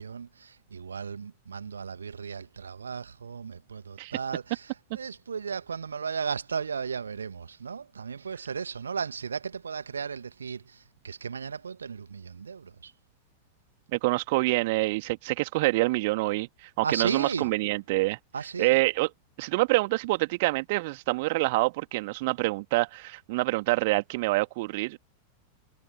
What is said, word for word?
igual mando a la birria al trabajo, me puedo tal, después ya cuando me lo haya gastado ya, ya veremos, ¿no? También puede ser eso, ¿no? La ansiedad que te pueda crear el decir que es que mañana puedo tener un millón de euros. Me conozco bien eh, y sé, sé que escogería el millón hoy, aunque ¿Ah, no sí? es lo más conveniente. Eh. ¿Ah, sí? Eh, o- si tú me preguntas hipotéticamente, pues está muy relajado porque no es una pregunta, una pregunta real que me vaya a ocurrir.